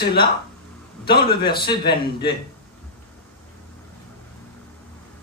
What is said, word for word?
cela dans le verset vingt-deux.